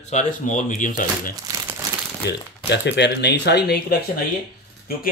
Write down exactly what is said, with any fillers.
सारे small medium size हैं, कैसे प्यारे, नई सारी नई कलेक्शन आई है क्योंकि